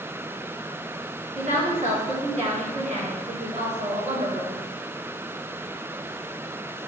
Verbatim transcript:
He found himself looking down into an end which was also a lumber room.